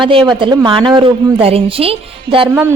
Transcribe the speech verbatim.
దేవతలు మానవ రూపం ధరించి ధర్మం